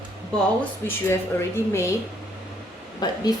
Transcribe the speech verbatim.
balls which you have already made, but before